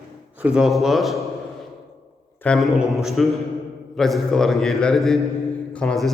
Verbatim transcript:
xırdalıqlar təmin olunmuşdur. Rozetkaların yerləridir. Kanalizasiya